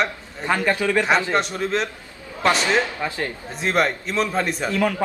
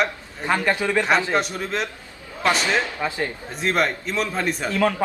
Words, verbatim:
খানকা শরীফের খানকা শরীফের পাশে পাশে জি ভাই ইমন ফার্নিচার ইমন